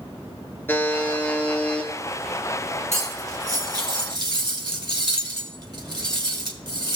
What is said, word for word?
(no speech)